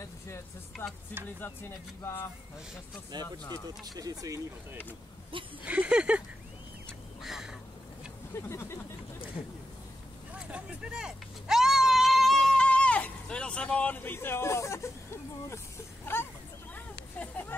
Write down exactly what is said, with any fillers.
že cesta k civilizaci nebývá často snadná. Ne, počkej, to čteš něco jiného, to je jedno. To je zase on, víte ho!